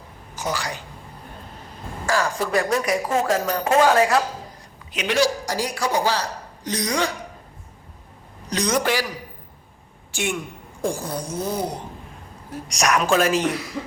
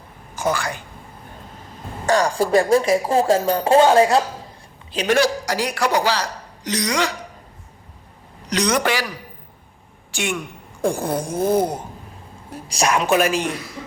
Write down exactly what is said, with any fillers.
ขอไข่อ่าฝึกแบบเงื่อนไขคู่กันมาเพราะว่าอะไรครับเห็นไหมลูกอันนี้เขาบอกว่าหรือหรือเป็นจริงโอ้โหสามกรณี